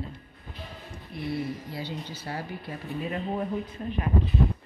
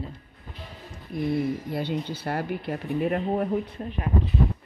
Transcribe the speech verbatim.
E, e a gente sabe que a primeira rua é a Rua de São Jacques.